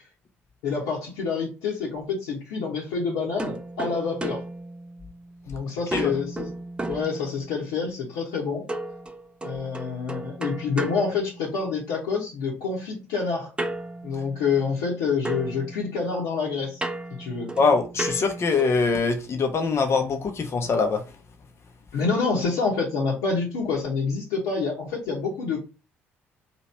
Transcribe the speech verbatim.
Et la particularité, c'est qu'en fait, c'est cuit dans des feuilles de banane à la vapeur. Donc ça, c'est ouais, ça, c'est ce qu'elle fait, elle, c'est très très bon. Euh, et puis, ben, moi, en fait, je prépare des tacos de confit de canard. Donc, euh, en fait, je, je cuis le canard dans la graisse, si tu veux. Waouh, je suis sûr qu'il euh, ne doit pas en avoir beaucoup qui font ça là-bas. Mais non, non, c'est ça, en fait, il n'y en a pas du tout, quoi, ça n'existe pas. Il y a, en fait, il y a beaucoup de